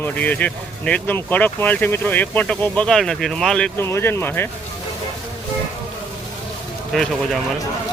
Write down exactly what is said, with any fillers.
રહીએ છીએ ને એકદમ કડક માલ છે મિત્રો, એક પણ ટકો બગાડ નથી અને માલ એકદમ વજનમાં છે, જોઈ શકો છો અમારે।